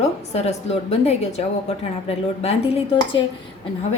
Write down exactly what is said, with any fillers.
સરસ લોટ બંધાઈ ગયો છે. આવો કઠણ આપણે લોટ બાંધી લીધો છે અને હવે